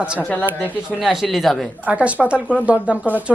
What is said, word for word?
আচ্ছা ইনশাআল্লাহ দেখে শুনে আসলে যাবে। আকাশ পাতাল কোনো দরদাম করা